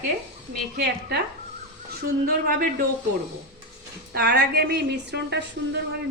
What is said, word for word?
মেখে একটা সুন্দরভাবে ডো করব। তার আগে আমি মিশ্রণটা সুন্দরভাবে